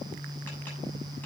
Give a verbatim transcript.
(no speech)